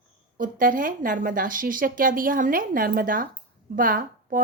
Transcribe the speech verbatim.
उत्तर है नर्मदा। शीर्षक क्या दिया हमने? नर्मदा। बा